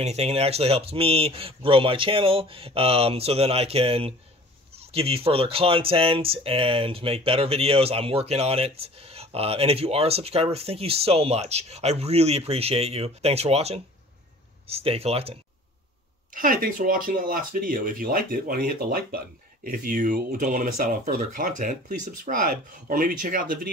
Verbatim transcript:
anything. It actually helps me grow my channel, um, so then I can give you further content and make better videos. I'm working on it. Uh, and if you are a subscriber, thank you so much. I really appreciate you. Thanks for watching. Stay collecting. Hi, thanks for watching that last video. If you liked it, why don't you hit the like button? If you don't want to miss out on further content, please subscribe, or maybe check out the video